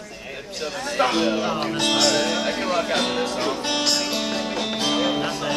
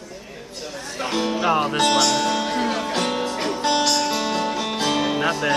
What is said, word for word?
Oh, this one.